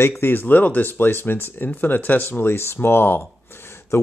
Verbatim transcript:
make these little displacements infinitesimally small.